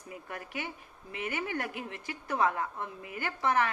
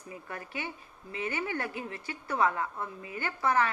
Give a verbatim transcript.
में करके मेरे में लगे हुए चित्त वाला और मेरे परायण